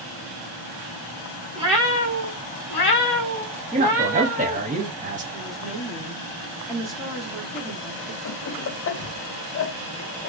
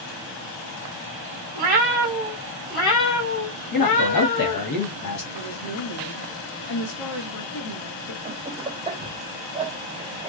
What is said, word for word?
You're not going out there, are you? Asked. I was wondering, and the stars were hidden.